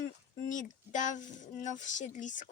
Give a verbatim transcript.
niedawno w siedlisku